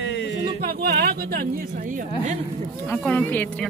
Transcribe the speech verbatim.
Você não pagou a água da Nissa aí, ó. Olha como o Pietro.